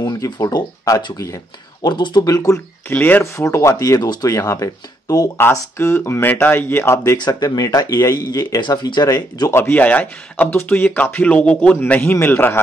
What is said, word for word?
उनकी फोटो आ चुकी है और दोस्तों बिल्कुल क्लियर फोटो आती है दोस्तों यहाँ पे। तो आस्क मेटा, ये आप देख सकते हैं मेटा एआई, ये ऐसा फीचर है जो अभी आया है। अब दोस्तों ये काफी लोगों को नहीं मिल रहा